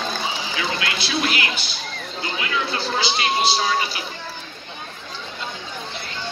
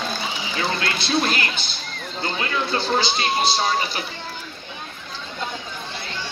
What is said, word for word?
There will be two heats. The winner of the first heat will start at the